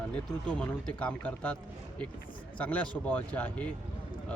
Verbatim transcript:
नेतृत्व म्हणून ते काम करतात. एक चांगल्या स्वभावाचे आहे.